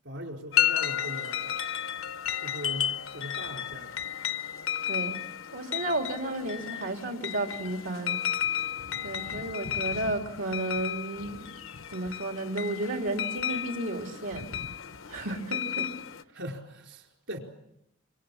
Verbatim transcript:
反而有时候更加的就是这个大家。对，我现在我跟他们联系还算比较频繁。对，所以我觉得可能怎么说呢？我觉得人精力毕竟有限。对，